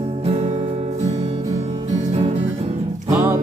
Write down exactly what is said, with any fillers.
(no speech)